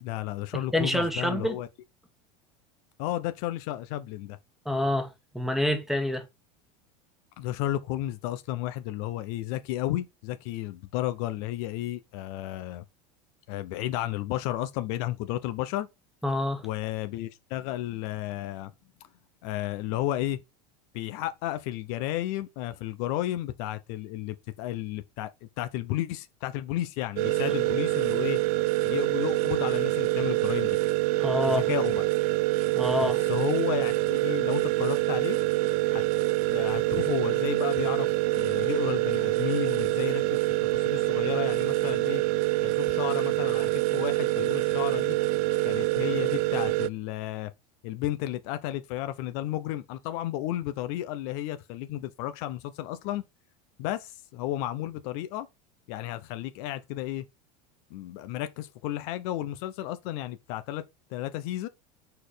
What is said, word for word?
لا لا، ده شارلوك التاني هومز شارل ده اللي شامبل. هو ايه. اه ده تشارلي شا- شابلن ده. اه، امال ايه التاني ده؟ ده شارلوك هولمز ده اصلا واحد اللي هو ايه، ذكي قوي، ذكي بدرجة اللي هي ايه، آه آه بعيد عن البشر، اصلا بعيد عن قدرات البشر. اه. وبيشتغل آه آه اللي هو ايه، بيحقق في الجرايم، آه في الجرايم بتاعت ال- اللي بتت اللي بتاع بتاعت البوليس بتاعت البوليس يعني بيساعد البوليس انه ايه، ي- يقبض على الناس اللي بتعمل الجرايم دي اه. بذكائه بقى. اه. بس هو يعني ايه، لو انت اتفرجت عليه هت... هتشوفه هو ازاي بقى بيعرف يقرا البني ادمين، وازاي يركز في التفاصيل الصغيره. يعني مثلا ايه، يشوف شعره مثلا على كتف واحد فيقول الشعره دي كانت هي دي بتاعت ال... البنت اللي اتقتلت، فيعرف ان ده المجرم. انا طبعا بقول بطريقه اللي هي تخليك ما تتفرجش على المسلسل اصلا، بس هو معمول بطريقه يعني هتخليك قاعد كده ايه، مركز في كل حاجه. والمسلسل اصلا يعني بتاع تلات تلاتة سيزون،